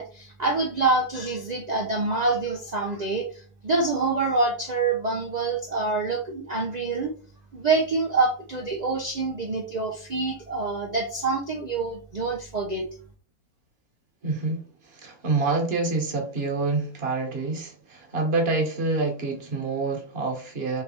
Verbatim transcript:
I would love to visit uh, the Maldives someday. Those overwater bungalows are look unreal. Waking up to the ocean beneath your feet, uh, that's something you don't forget. Mhm. Maldives is a pure paradise, uh, but I feel like it's more of a